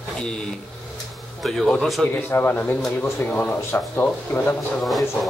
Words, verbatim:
Η... Το γεγονός ότι... Κύριε Σαββάνα, μείνουμε λίγο στο γεγονός αυτό και μετά θα σας ρωτήσω.